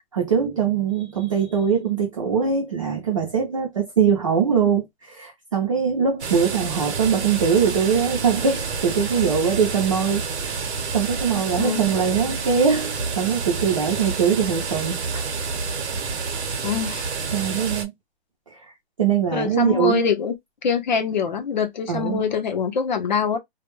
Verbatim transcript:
Hồi trước trong công ty tôi á, công ty cũ ấy, là cái bà sếp á, bả siêu hỗn luôn. Xong cái lúc bữa nào họp á, bả cũng chửi tụi tui á, xong cái tụi tui cứ dụ bả đi xăm môi, xong cái cái môi bả nó phồng lên á, cái á, xong cái tụi tui đợi xong chửi tui một tuần. Trời đất ơi! Cho nên là Ờ, ví xăm dụ môi thì cũng kêu khen nhiều lắm, đợt tôi xăm Ừ. môi tôi phải uống thuốc giảm đau á.